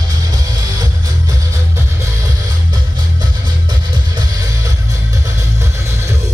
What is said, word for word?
(no speech)